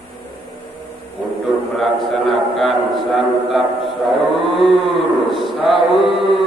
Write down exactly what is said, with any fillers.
untuk melaksanakan santap sahur sahur